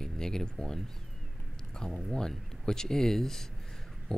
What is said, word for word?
negative one, comma one, which is